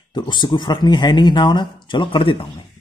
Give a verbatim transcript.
तो उससे कोई फर्क नहीं है, नहीं ना होना, चलो कर देता हूँ मैं।